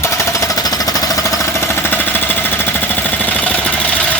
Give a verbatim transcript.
(no speech)